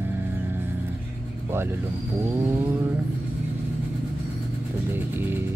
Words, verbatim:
Kuala Lumpur. Today is